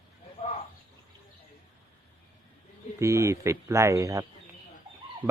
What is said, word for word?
ที่สิบไร่ครับ